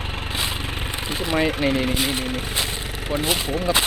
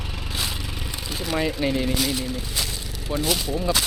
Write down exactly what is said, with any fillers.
ทำไมนี่นี่นี่นี่นี่คนหุบผมครับ